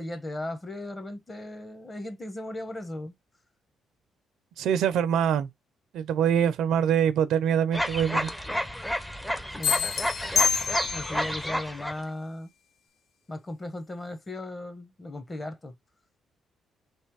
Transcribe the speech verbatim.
ya te da frío y de repente hay gente que se moría por eso. Sí, se enferman. Si te podías enfermar de hipotermia también te podías morir. Sería que sea algo más, más complejo el tema del frío, lo complica harto.